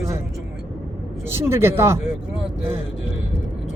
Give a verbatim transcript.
네. 좀 힘들겠다. 네, 코로나 때 네. 이제